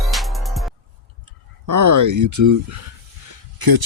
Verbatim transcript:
All right, YouTube. Catch